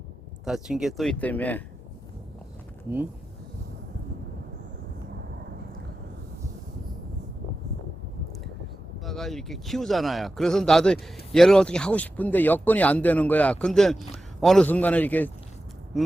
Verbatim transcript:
다친 게 또 있다며. 응? 나가 이렇게 키우잖아요. 그래서 나도 얘를 어떻게 하고 싶은데 여건이 안 되는 거야. 근데 어느 순간에 이렇게